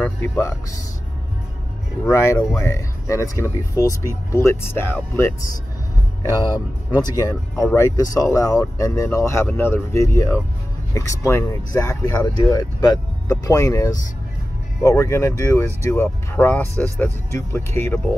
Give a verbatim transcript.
fifty bucks right away, and it's going to be full speed blitz style blitz. Um, once again, I'll write this all out, and then I'll have another video explaining exactly how to do it. But the point is, what we're going to do is do a process that's duplicatable.